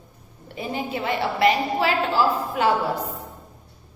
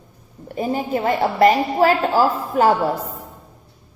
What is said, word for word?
એને કહેવાય અ banquet of flowers.